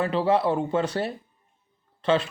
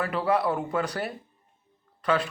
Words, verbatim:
point होगा और ऊपर से फर्स्ट